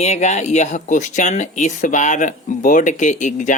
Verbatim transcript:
यह क्वेश्चन इस बार बोर्ड के एग्जाम